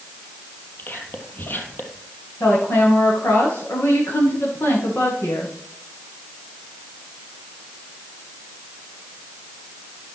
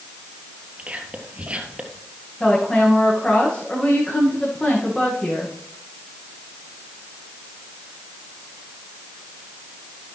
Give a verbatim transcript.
Shall I clamber across, or will you come to the plank above here?